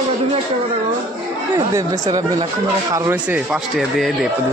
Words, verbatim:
বেচারা বেলা খার রয়েছে পাঁচ টাকা দিয়ে